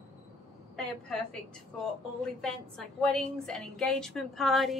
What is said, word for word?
They are perfect for all events like weddings and engagement parties.